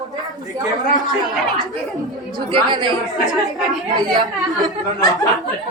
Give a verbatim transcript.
झुकेगा नहीं भैया।